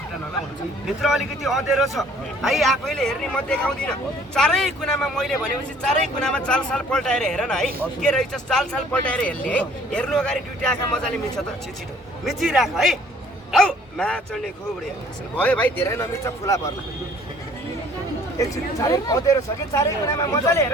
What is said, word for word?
भित्र अलिकति अँधेरो छ है, आफैले हेर्ने म देखाउँदिनँ। चारै कुनामा मैले भनेपछि चारै कुनामा चालसाल पल्टाएर हेर न है, के रहेछ चालसाल पल्टाएर हेर्ने है। हेर्नु अगाडि दुईटा आँखा मजाले मिच्छ त, छिटो मिचिराख है। औ माचण्डे खोबडे भयो भाइ, धेरै नमिच्छ फुला पर्नु। एकछिन चारै अँधेरो छ कि चारै कुनामा मजाले हेर।